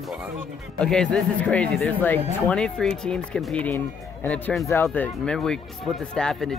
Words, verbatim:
Huh? Okay, so this is crazy. There's like twenty-three teams competing, and it turns out that, remember we split the staff into